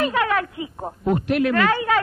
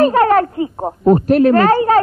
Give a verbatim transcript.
Tráigalo al chico. Usted le metió...